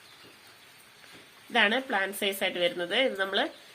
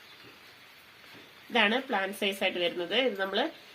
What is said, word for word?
ഇതാണ് plant size ആയിട്ട് വരുന്നത്. ഇത് നമ്മൾ